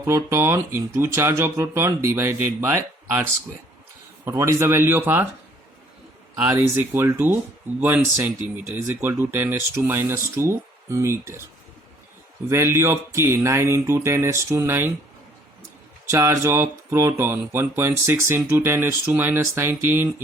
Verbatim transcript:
proton into charge of proton divided by r square. But what is the value of r? R is equal to one centimeter, is equal to ten raised to minus two meter. Value of K, nine into ten raised to nine. Charge of proton, one point six into ten raised to minus nineteen